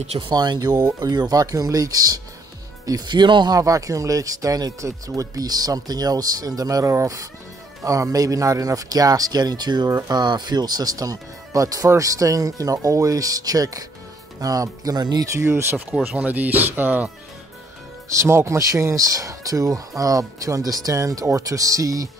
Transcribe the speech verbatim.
to find your your vacuum leaks. If you don't have vacuum leaks, then it, it would be something else in the matter of uh, maybe not enough gas getting to your uh, fuel system. But first thing, you know, always check. Uh, you're gonna need to use, of course, one of these uh, smoke machines to uh, to understand or to see